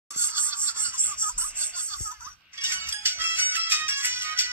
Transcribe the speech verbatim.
(no speech)